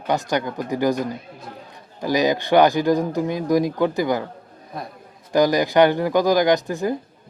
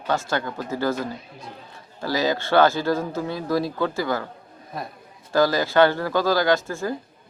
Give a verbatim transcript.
পাঁচ টাকা প্রতি ডজনে, তাহলে একশো আশি ডজন তুমি দৈনিক করতে পারো। হ্যাঁ, তাহলে একশো আশি ডজনে কত টাকা আসতেছে?